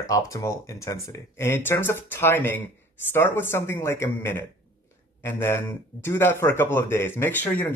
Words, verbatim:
optimal intensity. And in terms of timing, start with something like a minute and then do that for a couple of days. Make sure you don't